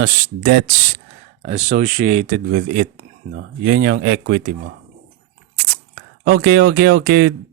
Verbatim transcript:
debts associated with it, no? Yun yung equity mo. Okay, okay, okay.